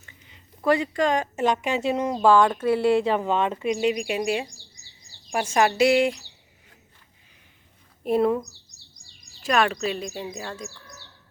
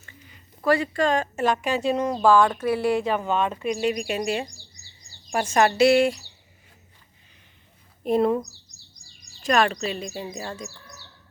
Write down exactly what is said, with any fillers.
ਕੁਝ ਕੁ ਇਲਾਕਿਆਂ 'ਚ ਇਹਨੂੰ ਬਾੜ ਕਰੇਲੇ ਜਾਂ ਵਾੜ ਕਰੇਲੇ ਵੀ ਕਹਿੰਦੇ ਆ, ਪਰ ਸਾਡੇ ਇਹਨੂੰ ਝਾੜ ਕਰੇਲੇ ਕਹਿੰਦੇ ਆ। ਦੇਖੋ